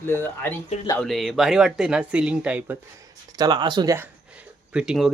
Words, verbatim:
आणि इकडे लावले भारी वाटते ना, सिलिंग टाईपच. चला असू द्या, फिटिंग वगैरे